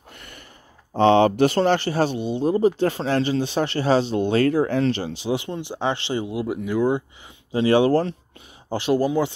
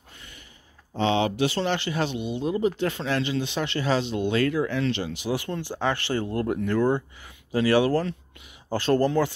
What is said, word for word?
Uh, this one actually has a little bit different engine. This actually has a later engine. So this one's actually a little bit newer than the other one. I'll show one more thing.